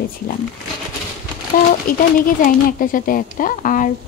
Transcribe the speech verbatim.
করেছিলাম। তাও এটা লেগে যায়নি একটার সাথে একটা। আর